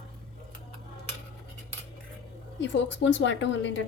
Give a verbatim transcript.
ఈ folk spoons వాడటం వల్ల ఏంటంటే